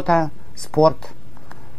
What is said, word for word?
спорт